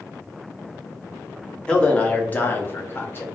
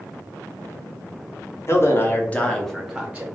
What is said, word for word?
Hilda and I are dying for a cocktail.